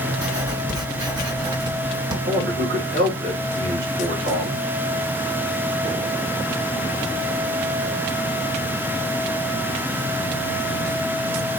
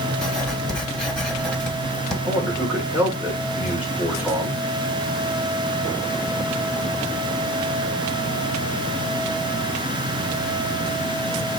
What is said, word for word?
I wonder who could help it, mused poor Tom.